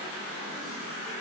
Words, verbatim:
(no speech)